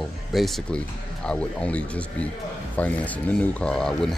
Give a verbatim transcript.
Basically, I would only just be financing the new car. I wouldn't